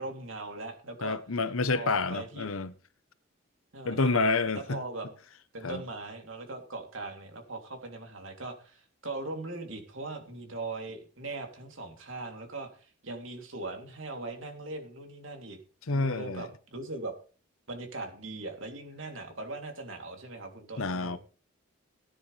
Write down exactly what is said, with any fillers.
ร่มเงาแล้วแล้วก็ไม่ใช่ป่าเนาะเออเป็นต้นไม้แล้วพอแบบเป็นต้นไม้เนาะแล้วก็เกาะกลางเนี่ยแล้วพอเข้าไปในมหาลัยก็ก็ร่มรื่นอีกเพราะว่ามีดอยแนบทั้งสองข้างแล้วก็ยังมีสวนให้เอาไว้นั่งเล่นนู่นนี่นั่นอีกใช่แบบรู้สึกแบบบรรยากาศดีอ่ะแล้วยิ่งหน้าหนาวกันว่าน่าจะหนาวใช่ไหมครับคุณต้นหนาว